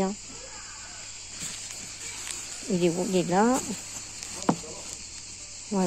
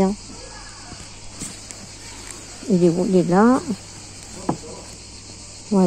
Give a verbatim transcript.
Gì cũng gì đó.